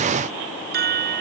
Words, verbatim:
(no speech)